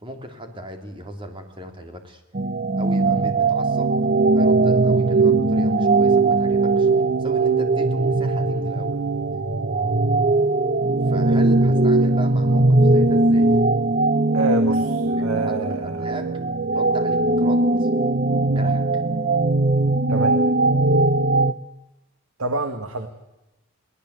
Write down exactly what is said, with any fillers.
فممكن حد عادي يهزر معاك بطريقه ما تعجبكش، او يبقى م- متعصب فيرد او يكلمك بطريقه مش كويسه فما تعجبكش، بسبب ان انت اديته المساحه دي من الاول. فهل هتتعامل بقى مع موقف زي ده ازاي؟ آه بص ان حد من آه ابنائك رد عليك رد جرحك. تمام. طبعا حد